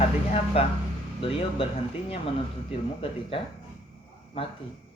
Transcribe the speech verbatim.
Artinya apa? Beliau berhentinya menuntut ilmu ketika mati.